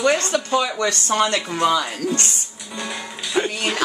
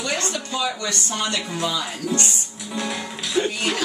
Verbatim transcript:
Where's the part where Sonic runs? I mean,